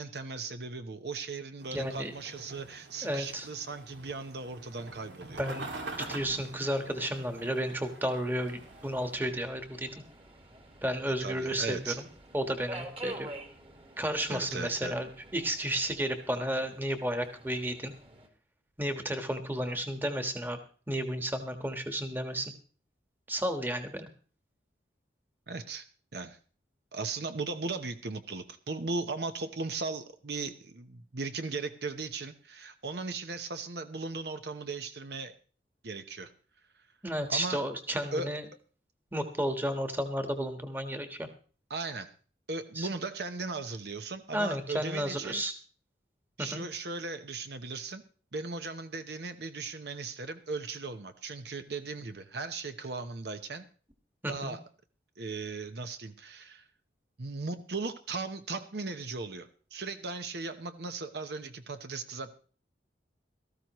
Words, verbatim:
En temel sebebi bu. O şehrin böyle yani, karmaşası, sıkışıklığı evet. sanki bir anda ortadan kayboluyor. Ben biliyorsun kız arkadaşımdan bile beni çok darlıyor, bunaltıyor diye ayrıldıydım. Ben özgürlüğü evet. seviyorum. O da beni mutlu ediyor. Karışmasın evet, mesela. Evet. X kişisi gelip bana niye bu ayakkabıyı giydin? Niye bu telefonu kullanıyorsun demesin abi. Niye bu insanla konuşuyorsun demesin. Sal yani beni. Evet yani. Aslında bu da bu da büyük bir mutluluk. Bu, bu ama toplumsal bir birikim gerektirdiği için onun için esasında bulunduğun ortamı değiştirmeye gerekiyor. Evet ama işte o kendini mutlu olacağın ortamlarda bulundurman gerekiyor. Aynen. Bunu da kendin hazırlıyorsun. Ama aynen kendin hazırlıyorsun. Şu, şöyle düşünebilirsin. Benim hocamın dediğini bir düşünmeni isterim. Ölçülü olmak. Çünkü dediğim gibi her şey kıvamındayken daha e, nasıl diyeyim, mutluluk tam tatmin edici oluyor. Sürekli aynı şeyi yapmak nasıl az önceki patates kızart